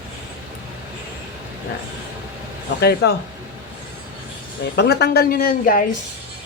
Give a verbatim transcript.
Okay, ito. Okay, pag natanggal nyo na yan guys,